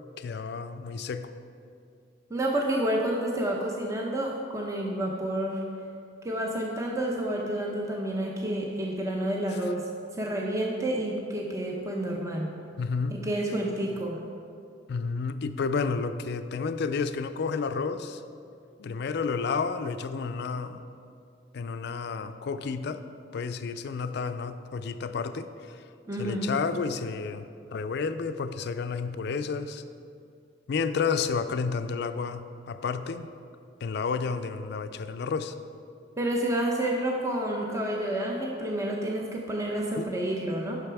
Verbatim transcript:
quedaba muy seco. No, porque igual cuando se va cocinando, con el vapor que va soltando, eso va ayudando también a que el grano del arroz se reviente y que quede pues normal, y Ujú, quede sueltico. ujú. Y pues bueno, lo que tengo entendido es que uno coge el arroz, primero lo lava, lo echa como en una, en una coquita, puede decirse, una, ta- una ollita aparte, se le echa Ujú. agua y se revuelve para que salgan las impurezas, mientras se va calentando el agua aparte en la olla donde uno le va a echar el arroz. Pero si vas a hacerlo con cabello de ángel, primero tienes que poner a sofreírlo, ¿no?